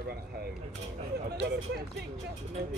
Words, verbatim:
Run a home. I've got a big job.